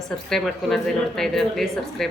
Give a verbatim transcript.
subscribe ಮಾಡ್ಕೊಳ್ಳೋದೇ ನೋಡ್ತಾ ಇದ್ದೀರಾ, please subscribe